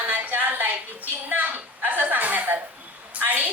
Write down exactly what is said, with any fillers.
लायकीची नाही असं सांगण्यात आलं आणि